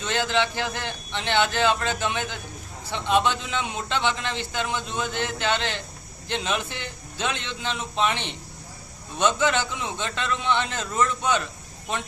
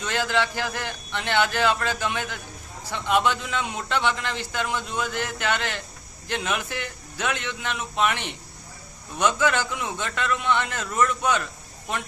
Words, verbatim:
જોયા જ રાખ્યા છે અને આજે આપણે ગમે આ બાજુના મોટા ભાગના વિસ્તારમાં જોવા જઈએ ત્યારે જે નળ સે જળ યોજનાનું પાણી વગર હકનું ગટરોમાં અને રોડ પર